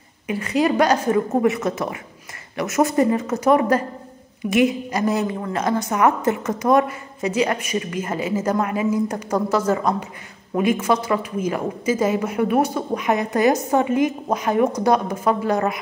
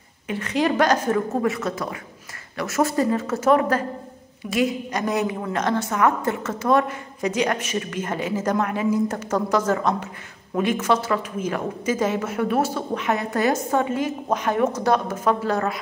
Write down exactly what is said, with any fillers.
الخير بقى في ركوب القطار. لو شفت ان القطار ده جه امامي وان انا صعدت القطار، فدي ابشر بيها، لان ده معناه ان انت بتنتظر امر وليك فترة طويلة وبتدعي بحدوثه وهيتيسر ليك وهيقضى بفضل رحمة